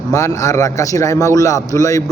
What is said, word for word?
মান আর রাক্কাশী রাহিমাহুল্লাহ আব্দুল্লাহ ইবনু